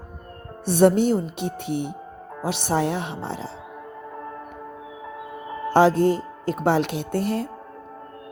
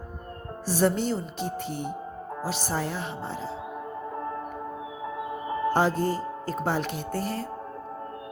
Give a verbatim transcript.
ज़मीं उनकी थी और साया हमारा। आगे इकबाल कहते हैं,